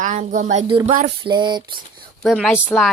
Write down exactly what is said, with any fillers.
I'm going to do bar flips with my slide.